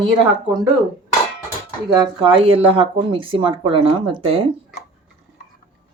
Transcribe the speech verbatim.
ನೀರು ಹಾಕ್ಕೊಂಡು ಈಗ ಕಾಯಿ ಎಲ್ಲ ಹಾಕ್ಕೊಂಡು ಮಿಕ್ಸಿ ಮಾಡ್ಕೊಳ್ಳೋಣ. ಮತ್ತು